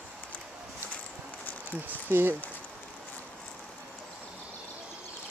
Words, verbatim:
Just see it.